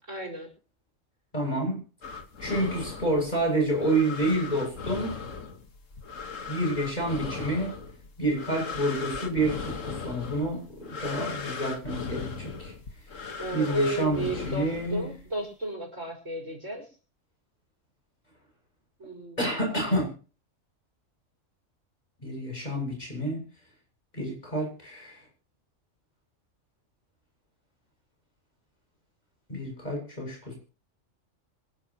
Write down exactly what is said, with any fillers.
Aynen. Tamam. Çünkü spor sadece oyun değil dostum. Bir yaşam biçimi, bir kalp vurgusu, bir tutku sonu. Bunu daha düzeltmemiz gerekecek. Bir yaşam bir biçimi. Dostum. Dostum da kafiye edeceğiz. Hmm. Bir yaşam biçimi, bir kalp, bir kalp coşkusu.